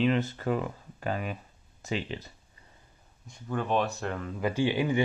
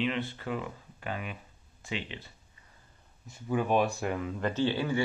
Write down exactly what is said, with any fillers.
minus k gange t et. Hvis vi putter vores øh, værdier ind i det